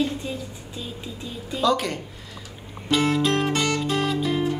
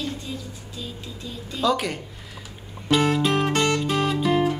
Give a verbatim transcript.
Okay.